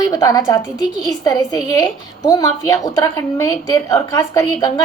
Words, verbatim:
ये बताना चाहती थी कि इस तरह से ये भूमाफिया उत्तराखंड में और खासकर ये गंगा